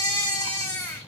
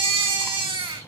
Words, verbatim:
(no speech)